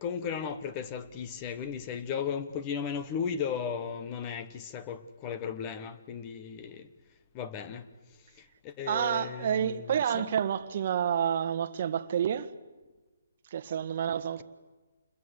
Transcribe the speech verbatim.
Comunque non ho pretese altissime, quindi se il gioco è un pochino meno fluido non è chissà qual- quale problema, quindi va bene. Ah, e poi Eh, ha anche sì. un'ottima un'ottima batteria, che secondo me è una cosa